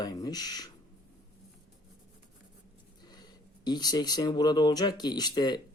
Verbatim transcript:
X ekseni burada olacak ki işte